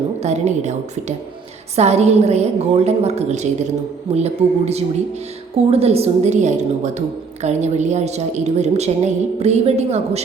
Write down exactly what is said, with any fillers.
തരുണിയുടെ outfit. സാരിയിൽ നിറയെ golden വർക്കുകൾ ചെയ്തിരുന്നു. മുല്ലപ്പൂ കൂടി ചൂടി കൂടുതൽ സുന്ദരിയായിരുന്നു വധു. കഴിഞ്ഞ വെള്ളിയാഴ്ച ഇരുവരും ചെന്നൈയിൽ പ്രീ വെഡിംഗ് ആഘോഷം